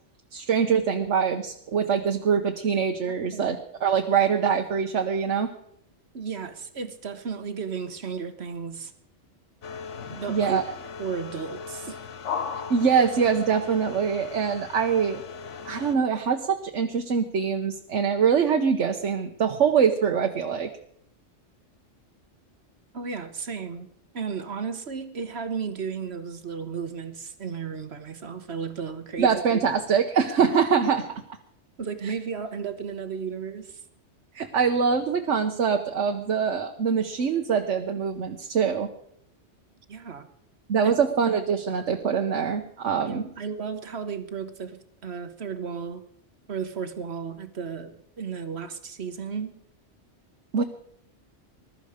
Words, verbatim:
Stranger Things vibes with like this group of teenagers that are like ride or die for each other, you know? Yes, it's definitely giving Stranger Things, but yeah, like for adults. Yes, yes, definitely. And I I don't know, it had such interesting themes and it really had you guessing the whole way through, I feel like. Oh yeah, same. And honestly, it had me doing those little movements in my room by myself. I looked a little That's crazy. fantastic. I was like, maybe I'll end up in another universe. I loved the concept of the the machines that did the movements too. Yeah. That I was a fun addition that they put in there. Yeah, Um, I loved how they broke the uh, third wall or the fourth wall at the in the last season. what